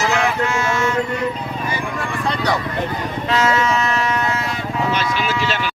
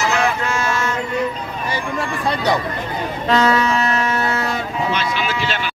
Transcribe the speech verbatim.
তোমরা একটু সাইড দাও।